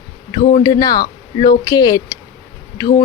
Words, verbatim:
ढूंढना, लोकेट, ढूंढ